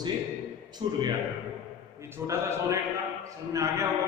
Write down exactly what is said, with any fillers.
से छूट गया था। ये छोटा सा सोनेट था, समझ में आ गया होगा।